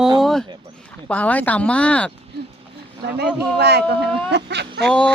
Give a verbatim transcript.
โอ้ยปลาว่ายต่ำมากแล้วแม่พี่ว่ายก็ให้โอ้